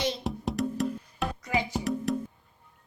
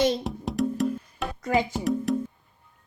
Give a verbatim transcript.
Hey, Gretchen.